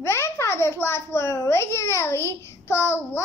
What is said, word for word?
Grandfather's lots were originally called